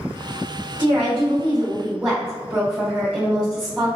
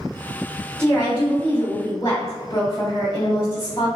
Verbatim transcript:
Dear, I do believe it will be wet, broke from her in the most despondent